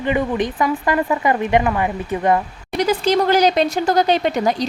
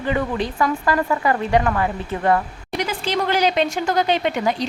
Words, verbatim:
ഗഡുകൂടി സംസ്ഥാന സർക്കാർ വിതരണം ആരംഭിക്കുക. വിവിധ സ്കീമുകളിലെ പെൻഷൻ തുക കൈപ്പറ്റുന്ന